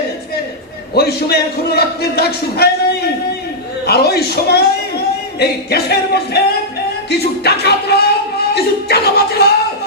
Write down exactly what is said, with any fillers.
ওই সময় এখনো রক্তের দাগ শুকায় নাই। আর ওই সময় এই দেশের মধ্যে কিছু টাকাতরা, কিছু চাঁদাবাজরা